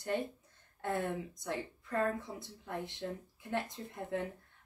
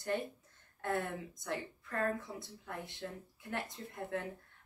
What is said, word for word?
Um, so prayer and contemplation, connect with heaven,